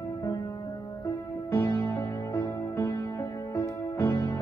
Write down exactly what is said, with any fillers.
(no speech)